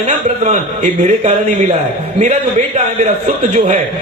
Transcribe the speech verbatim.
ना ब्रदमान, ये मेरे कारण ही मिला है। मेरा जो बेटा है, मेरा सुत जो है